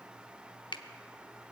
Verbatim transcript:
(no speech)